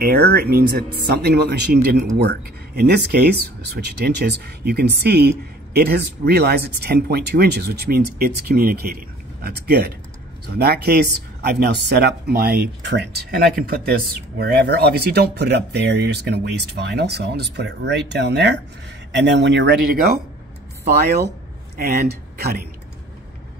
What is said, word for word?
error, it means that something about the machine didn't work. In this case, switch it to inches, you can see it has realized it's ten point two inches, which means it's communicating. That's good. So in that case, I've now set up my print, and I can put this wherever. Obviously, don't put it up there, you're just gonna waste vinyl, so I'll just put it right down there. And then when you're ready to go, file and cutting.